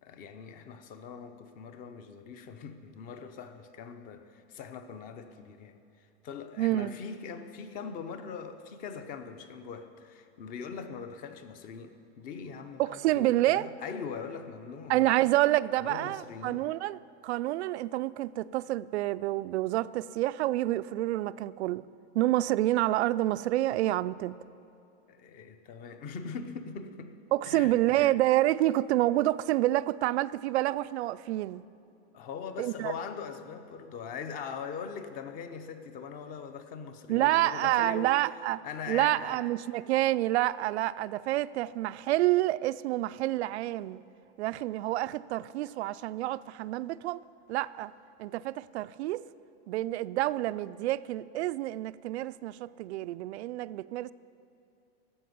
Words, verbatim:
يعني احنا حصل لنا موقف مرة مش ظريف مرة صاحب الكامب، بس احنا كنا عدد كبير يعني. طلع احنا امم. في كامب في كامب مرة، في كذا كامب مش كامب واحد، بيقول لك ما بدخلش مصريين. ليه يا عم الكامب اقسم كله بالله. ممنوع؟ ايوه يقول لك ممنوع انا عايزه اقول لك ده ممنوع بقى مصريين. قانونا، قانونا انت ممكن تتصل ب- ب- بوزاره السياحه ويجوا يقفلوا له المكان كله. نو مصريين على ارض مصريه، ايه يا عم انت؟ إيه تمام. اقسم بالله ده يا ريتني كنت موجود، اقسم بالله كنت عملت فيه بلاغ واحنا واقفين. هو بس انت هو عنده اسباب برضه، عايز اه يقول لك ده مكاني يا ستي. طب انا ولا بدخل مصريين ولا داخل لا يوم، لا انا قاعد لا مش عادي. مكاني، لا لا ده فاتح محل اسمه محل عام. ده اخي هو اخد ترخيص وعشان يقعد في حمام بيتهم؟ لا، انت فاتح ترخيص بان الدولة مدياك الاذن انك تمارس نشاط تجاري، بما انك بتمارس